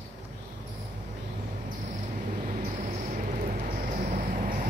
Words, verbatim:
(no speech)